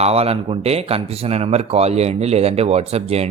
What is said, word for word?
కావాలనుకుంటే కనిపిస్తున్న number call చేయండి, లేదంటే వాట్సాప్ చేయండి.